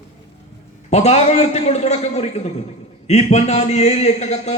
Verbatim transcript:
പതാക ഉയർത്തിക്കൊണ്ട് തുടക്കം കുറിക്കുന്നത് ഈ പൊന്നാനി ഏരിയക്കകത്ത്